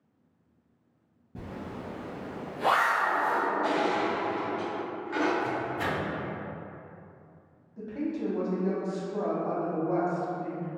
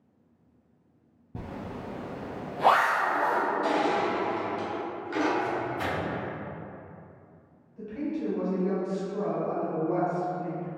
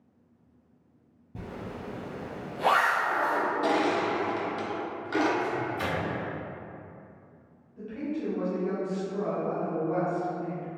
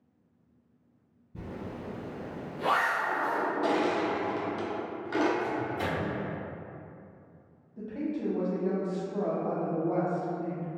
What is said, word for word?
The painter was a young scrub out of the West named